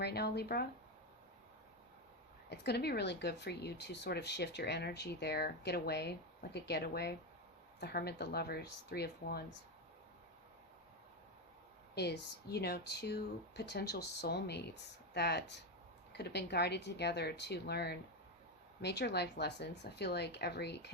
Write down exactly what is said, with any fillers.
right now, Libra. It's going to be really good for you to sort of shift your energy there, get away, like a getaway. The Hermit, the Lovers, Three of Wands is, you know, two potential soulmates that could have been guided together to learn major life lessons. I feel like every